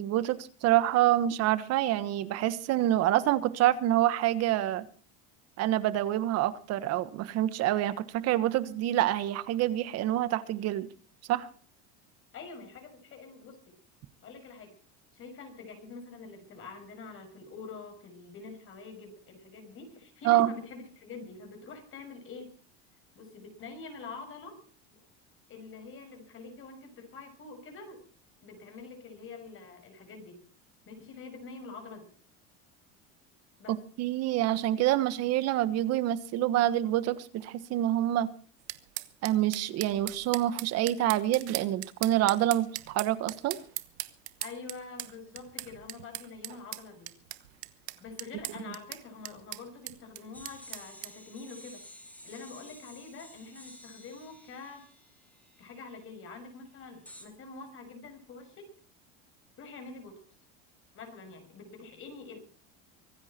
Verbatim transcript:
البوتوكس بصراحة مش عارفة، يعني بحس انه انا اصلا ما كنتش عارفة ان هو حاجة انا بدوبها اكتر، او ما فهمتش قوي. يعني كنت فاكرة البوتوكس دي لا هي حاجة بيحقنوها تحت الجلد، صح؟ ايوه، من حاجه بتتحقن. بصي اقول لك على حاجه. شايفه التجاعيد مثلا اللي بتبقى عندنا على في القوره، في بين الحواجب، الحاجات دي، في ناس ما اه. بتحبش الحاجات دي فبتروح تعمل ايه؟ بصي، بتنيم العضله اللي هي اللي بتخليكي وانت بترفعي فوق كده، بتعمل لك اللي هي ال- الحاجات دي. ماشي، فهي بتنيم العضله دي بس. اوكي، عشان كده المشاهير لما بيجوا يمثلوا بعد البوتوكس بتحسي ان هما مش يعني وشهم ما فيهوش اي تعابير، لان بتكون العضلة مش بتتحرك اصلا. ايوه بالظبط كده، هما بقى بينيموا العضله دي. بس غير، انا على فكره هما هما برضه بيستخدموها ك... كتجميل وكده. اللي انا بقول لك عليه ده ان احنا نستخدمه ك كحاجه علاجيه. عندك مثلا مسام واسعه جدا في وشك، روحي اعملي بوتوكس مثلا. يعني بت- بتحقني